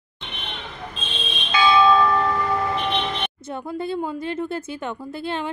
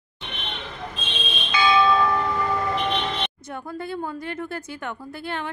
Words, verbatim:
যখন থেকে মন্দিরে ঢুকেছি তখন থেকে আমার